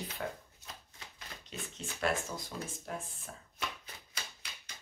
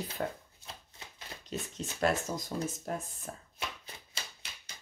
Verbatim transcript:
Qu'est-ce qui se passe dans son espace?